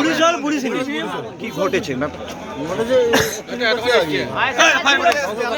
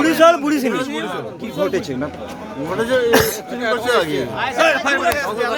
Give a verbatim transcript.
কি ঘটেছে না ঘটেছে